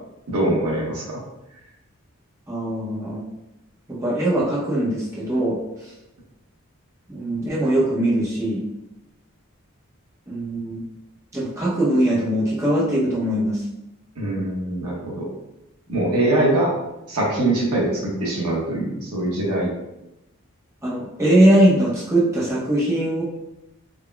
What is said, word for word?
どう思われますか？ああ、やっぱ絵は描くんですけど、うん、絵もよく見るし、うん、やっぱ各分野でも置き換わっていくと思います。うーん、なるほど。もう エーアイ が作品自体を作ってしまうという、そういう時代。あの、エーアイ の作った作品